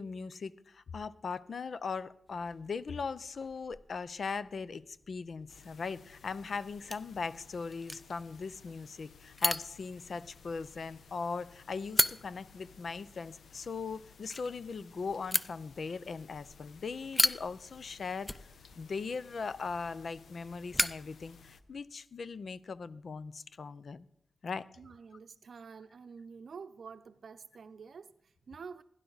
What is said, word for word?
music, our partner or uh, they will also uh, share their experience, right? I'm having some backstories from this music. I've seen such person, or I used to connect with my friends, so the story will go on from their end as well. They will also share their uh, uh, like memories and everything, which will make our bond stronger, right? I understand. And you know what the best thing is? Now